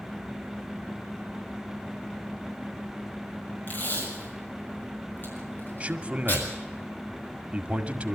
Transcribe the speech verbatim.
Shoot from there. He pointed to